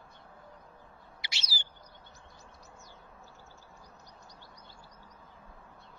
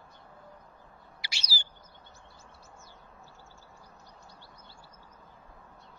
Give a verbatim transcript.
(no speech)